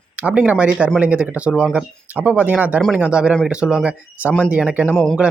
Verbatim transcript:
அப்படிங்கிற மாதிரி தர்மலிங்கத்துக்கிட்ட சொல்லுவாங்க. அப்போ பார்த்தீங்கன்னா தர்மலிங்கம் வந்து அபிராமி கிட்ட சொல்லுவாங்க, சம்மந்தி எனக்கு என்னமோ உங்களை